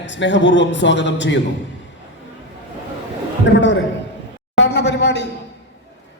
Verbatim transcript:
സ്നേഹപൂർവ്വം സ്വാഗതം ചെയ്യുന്നു. പരിപാടി